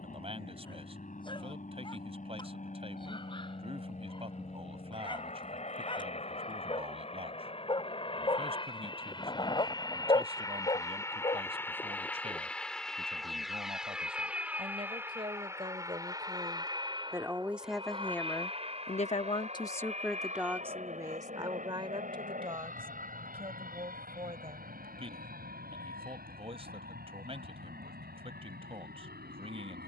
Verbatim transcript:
and the man dismissed, Philip, taking his place at the table, drew from his buttonhole a flower which he had picked out of his water bowl at lunch, and first putting it to his lips, he tasted on to the empty place before the chair, which had been drawn up opposite. I never carry a gun of any kind, but always have a hammer, and if I want to succor the dogs in the race, I will ride up to the dogs and kill the wolf for them. Giddy, and he thought the voice that had tormented him with conflicting taunts was ringing in